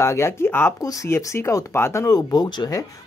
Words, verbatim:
कहा गया कि आपको सी एफ सी का उत्पादन और उपभोग जो है